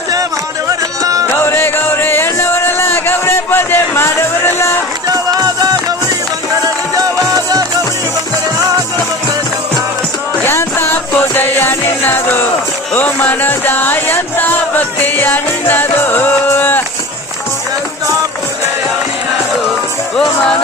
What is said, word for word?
ಗೌರೆ ಗೌರೆ ಎನ್ನವರಲ್ಲ ಗೌರೆ ಪೂಜೆ ಮಾಡವರಲ್ಲ ನಿಜವಾದ ಗೌರಿ ಬಂದರೆ ನಿಜವಾದ ಗೌರಿ ಬಂದರೆ ಎಂತ ಪೂಜೆಯ ನಿನ್ನದು ಓ ಮನೋಜ ಎಂತ ಭಕ್ತಿಯ ನಿನ್ನದು ಎಂತ ಪೂಜೆಯ ನಿನ್ನದು ಓ ಮನ